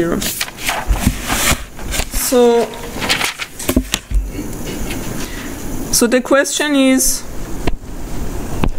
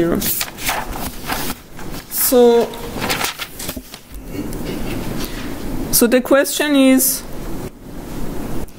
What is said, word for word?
here. So, so the question is,